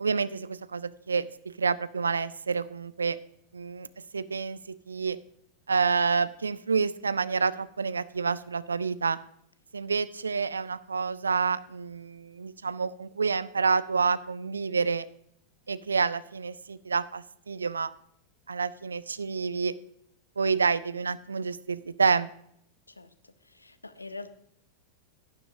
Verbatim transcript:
Ovviamente se questa cosa che s ti crea proprio malessere o comunque, mhmm, se pensi ti ehm, che influisca in maniera troppo negativa sulla tua vita. Se invece è una cosa, mhmm, diciamo con cui hai imparato a convivere e che alla fine sì, ti dà fastidio, ma alla fine ci vivi, poi dai, devi un attimo gestirti te. Certo. No, in real